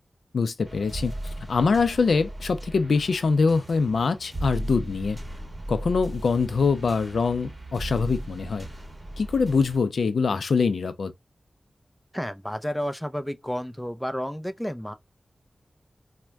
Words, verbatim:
বুঝতে পেরেছি। আমার আসলে সবথেকে বেশি সন্দেহ হয় মাছ আর দুধ নিয়ে। কখনো গন্ধ বা রং অস্বাভাবিক মনে হয়। কি করে বুঝবো যে এগুলো আসলেই নিরাপদ? হ্যাঁ, বাজারে অস্বাভাবিক গন্ধ বা রং দেখলে